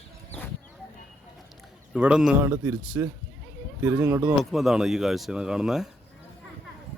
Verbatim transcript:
ഇവിടെ നിന്നാണ്ട് തിരിച്ച് തിരിഞ്ഞിങ്ങോട്ട് നോക്കുമ്പോൾ അതാണ് ഈ കാഴ്ചയാണ് കാണുന്നത്.